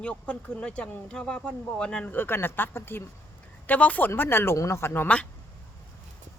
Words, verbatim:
ยกเพิ่นขึ้นแล้วจังถ้าว่าเพิ่นบ่นั่นเออกันน่ะตัดเพิ่นทิ่มแต่ว่าฝนเพิ่นน่ะหลงเนาะค่ะเนาะมะ